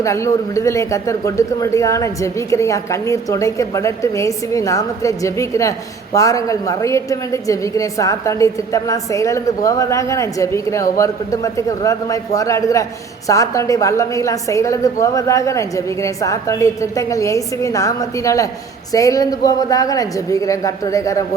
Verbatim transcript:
நல்ல ஒரு விடுதலை கர்த்தர் கொடுக்கும்படியான ஜெபிக்கிறையா. கண்ணீர் துடைக்கப்படட்டும் இயேசுவின் நாமத்தில் ஜெபிக்கிறேன். வாரங்கள் மறையட்டும் என்று ஜெபிக்கிறேன். சாத்தாண்டி திட்டம்லாம் செயலிழந்து போவதாக நான் ஜெபிக்கிறேன். ஒவ்வொரு குடும்பத்துக்கு விரோதமாய் போராடுகிற சாத்தாண்டி வல்லமைகளாம் செயலிழந்து போவதாக நான் ஜெபிக்கிறேன். சாத்தாண்டி திட்டங்கள் இயேசுவின் நாமத்தினால செயலிழந்து போவதாக நான் ஜெபிக்கிறேன். கர்த்தருடைய கரம்